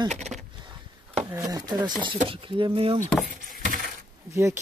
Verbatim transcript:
Teraz jeszcze przykryjemy ją wiekiem.